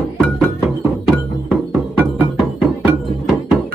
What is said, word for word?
(no speech)